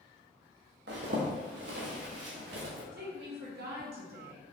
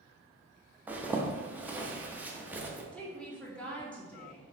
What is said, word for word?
Take me for God today.